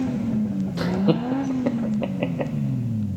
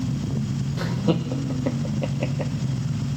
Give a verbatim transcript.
(no speech)